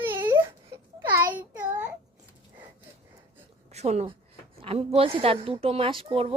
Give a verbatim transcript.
শোনো, আমি বলছি তার দুটো মাস করব।